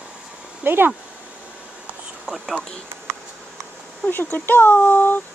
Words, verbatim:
Lay down. Good doggy. Who's a good dog?